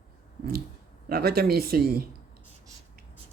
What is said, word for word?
เราก็จะมีสี่